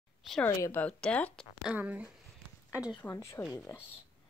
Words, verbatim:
Sorry about that. Um, I just want to show you this.